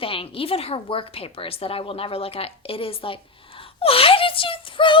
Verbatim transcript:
thing, even her work papers that I will never look at, it is like, why did you throw